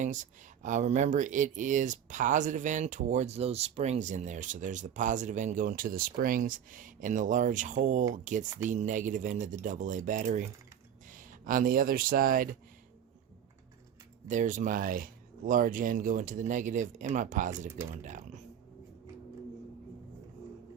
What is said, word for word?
Uh, remember, it is positive end towards those springs in there. So there's the positive end going to the springs, and the large hole gets the negative end of the double A battery. On the other side, there's my large end going to the negative and my positive going down.